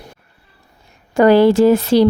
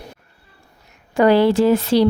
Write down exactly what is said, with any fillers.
তো এই যে সিম